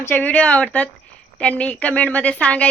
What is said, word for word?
आमच्या व्हिडिओ आवडतात त्यांनी कमेंटमध्ये सांगायचं.